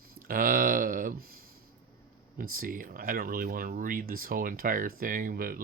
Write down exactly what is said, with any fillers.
Uh, let's see. I don't really want to read this whole entire thing, but